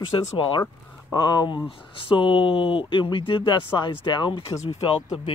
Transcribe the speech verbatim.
percent smaller. Um, so, and we did that size down because we felt the big